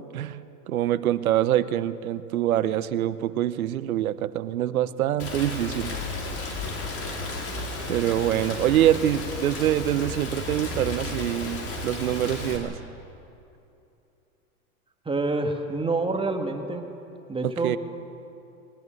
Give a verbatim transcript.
Como me contabas ahí que en, en tu área ha sido un poco difícil, uy, acá también es bastante difícil. Pero bueno, oye, ¿y a ti desde, desde siempre te gustaron así los números y demás? Eh, no realmente. De Ok, hecho,